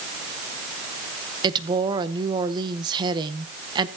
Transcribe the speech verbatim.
It bore a New Orleans heading and